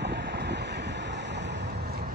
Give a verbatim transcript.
(no speech)